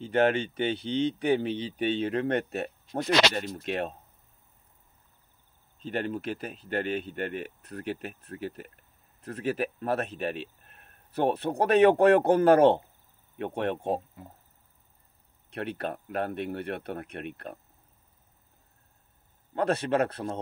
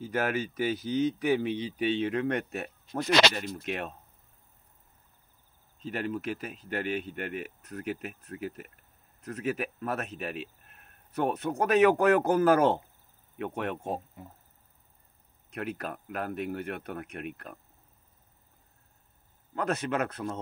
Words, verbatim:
左手引いて、右手緩めて、もうちょい左向けよう。左向けて、左へ左へ、続けて、続けて、続けて、まだ左へ。そう、そこで横横になろう。横横。うん、距離感、ランディング場との距離感。まだしばらくその方